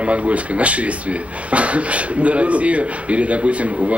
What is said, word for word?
монгольское нашествие на Россию или, допустим,